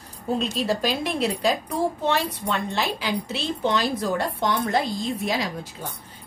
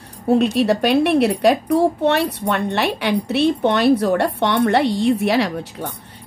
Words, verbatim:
உங்களுக்கு இந்த பெண்டிங் இருக்க two points one line and three பாயிண்ட்ஸோட formula ஈஸியா ஞாபகம் வச்சுக்கலாம்.